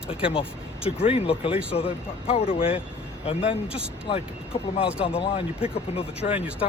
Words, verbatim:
It came off to green, luckily, so they powered away. And then just like a couple of miles down the line, you pick up another train, you start